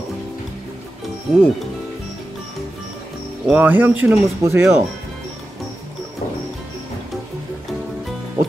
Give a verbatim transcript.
오! 와, 헤엄치는 모습 보세요.